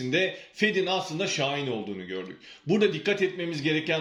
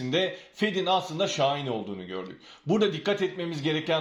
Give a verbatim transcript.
Fed'in aslında şahin olduğunu gördük. Burada dikkat etmemiz gereken